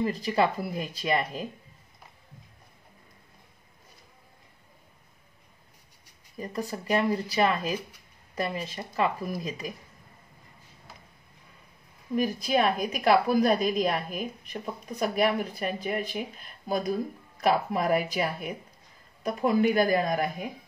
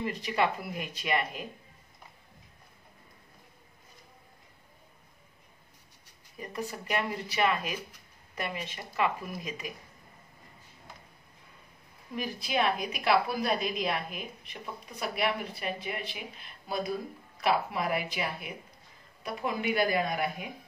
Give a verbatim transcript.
मिरची कापून घ्यायची आहे। आता सगळ्या मिरच्या आहेत त्या मी अशा कापून घेते। मिरची आहे ती कापून झालेली आहे। असे फक्त सगळ्या मिरच्यांचे असे मधून काप मारायचे आहेत। तर फोडणीला देणार आहे।